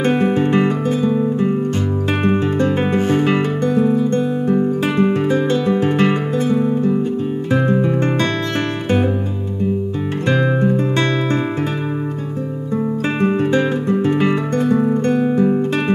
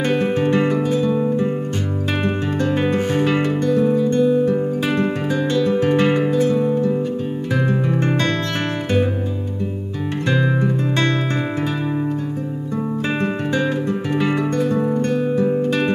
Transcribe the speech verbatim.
(no speech)